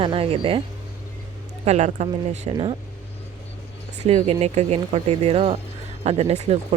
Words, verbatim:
ಚೆನ್ನಾಗಿದೆ colour combination. ಸ್ಲೀವ್ಗೆ ನೆಕ್ಗೆ ಏನು ಕೊಟ್ಟಿದ್ದೀರೋ ಅದನ್ನೇ ಸ್ಲೀವ್